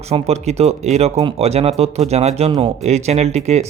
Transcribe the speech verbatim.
সম্পর্কিত এই রকম অজানা তথ্য জানার জন্য এই চ্যানেলটিকে